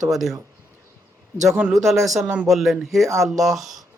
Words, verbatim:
সত্যবাদী হও। যখন লূত আলাইহিস সালাম বললেন, হে আল্লাহ,